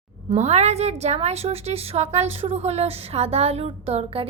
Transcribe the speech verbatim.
মহারাজের জামাই ষষ্ঠীর সকাল শুরু হলো সাদা আলুর তরকারি